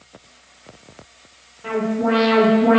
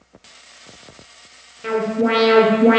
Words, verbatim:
Wow.